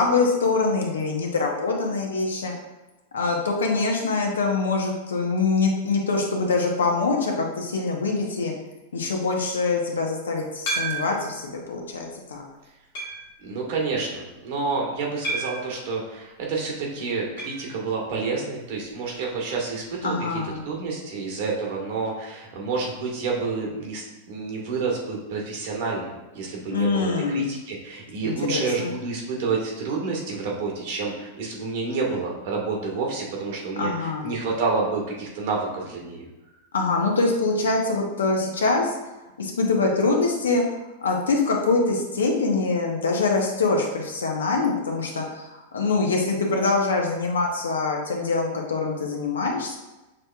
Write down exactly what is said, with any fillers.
слабые стороны или недоработанные вещи, то, конечно, это может не, не то чтобы даже помочь, а как-то сильно выбить и еще больше тебя заставить сомневаться в себе, получается так. Ну, конечно, но я бы сказал то, что это все-таки критика была полезной, то есть, может, я хоть сейчас и испытывал какие-то Ага, трудности из-за этого, но, может быть, я бы не, с- не вырос бы профессионально, если бы не было этой м, критики, и лучше я же интересно. буду испытывать трудности в работе, чем если бы у меня не было работы вовсе, потому что мне не Ага. хватало бы каких-то навыков для нее. Ага, ну то есть получается, вот э, сейчас, испытывая трудности, а, ты в какой-то степени даже растешь профессионально, потому что, ну, если ты продолжаешь заниматься тем делом, которым ты занимаешься,